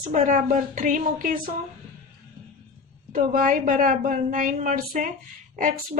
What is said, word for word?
બરાબર થ્રી મૂકીશું તો વાય બરાબર નાઇન મળશે, એક્સ